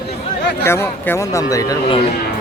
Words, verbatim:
কেমন কেমন দাম দেয় এটার?